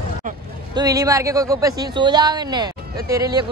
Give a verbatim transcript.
तू इली मार के कोई को पे सो जावे ने तो तेरे लिए